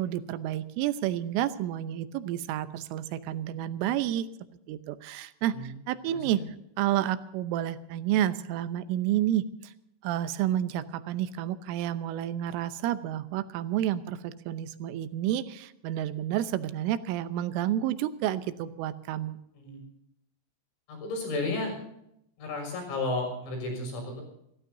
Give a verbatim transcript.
diperbaiki sehingga semuanya itu bisa terselesaikan dengan baik, seperti itu. Nah, Mmm, tapi nih iya. kalau aku boleh tanya selama ini nih, eee, semenjak kapan nih kamu kayak mulai ngerasa bahwa kamu yang perfeksionisme ini benar-benar sebenarnya kayak mengganggu juga gitu buat kamu? Mhm. Aku tuh sebenarnya ngerasa kalau ngerjain sesuatu tuh